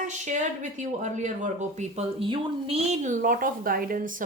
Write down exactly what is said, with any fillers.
I shared with you earlier, Virgo people, you need a lot of guidance,